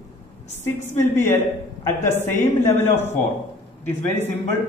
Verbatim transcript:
six will be at the same level of four. It is very simple.